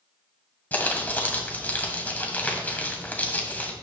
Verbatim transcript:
(no speech)